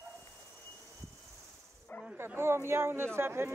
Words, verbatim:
Kako om jou na